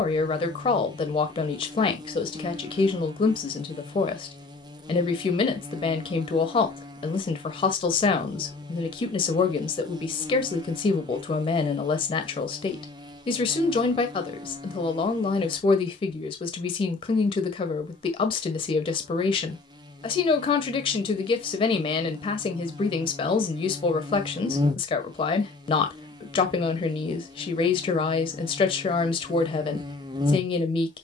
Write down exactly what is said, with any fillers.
warrior rather crawled than walked on each flank so as to catch occasional glimpses into the forest, and every few minutes the band came to a halt and listened for hostile sounds with an acuteness of organs that would be scarcely conceivable to a man in a less natural state. These were soon joined by others, until a long line of swarthy figures was to be seen clinging to the cover with the obstinacy of desperation. "I see no contradiction to the gifts of any man in passing his breathing spells and useful reflections," the scout replied. "Not." But dropping on her knees, she raised her eyes and stretched her arms toward heaven, saying in a meek,